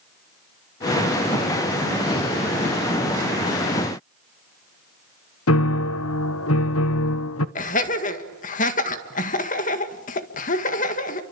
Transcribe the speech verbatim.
(no speech)